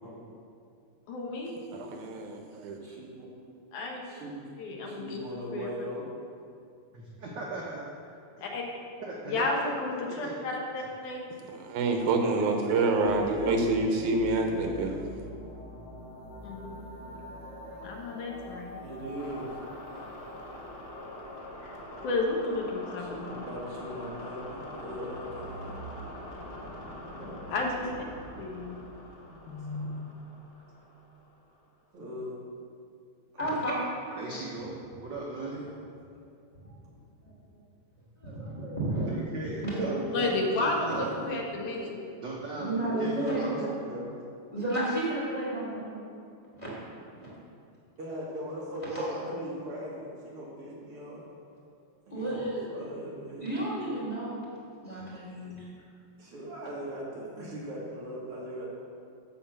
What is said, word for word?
Who, me? Yeah, I got cheap one. Actually, I'm You want a white super. dog? Hey, y'all fucking with the truck got a seven eight? I ain't fucking with no trail ride. Just make sure you see me out there, girl. Mm, I know that's right. It is. Cause what the fuck you talking about? About you and my I just sent it to you. Uh, How far? There she go. What up, Lundy? You can't jump Lundy, down. why Jump the fuck down. you have to mention? Jump down. You Nobody can't said jump. jump down. Like she finna play on. God damn, what the fuck wrong? I couldn't even cry if I smoked this, y'all. You What? fuck right here, man. You don't even know. No, I can't hear you. Sure, I just got the, I just got the look, I just got